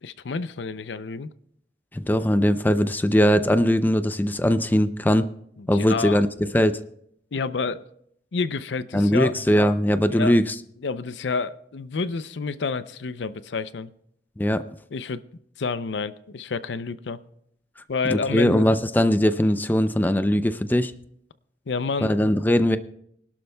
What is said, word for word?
Ich tu meine Freundin nicht anlügen. Ja, doch, in dem Fall würdest du dir jetzt anlügen, nur dass sie das anziehen kann, obwohl es dir gar Ja, nicht gefällt. ja, aber ihr gefällt es Dann ja. lügst du ja. Ja, aber du Ja, lügst. ja, aber das ist ja, würdest du mich dann als Lügner bezeichnen? Ja. Ich würde sagen, nein, ich wäre kein Lügner. Weil am Okay, und Ende, was ist dann die Definition von einer Lüge für dich? ja, Weil Mann, dann reden wir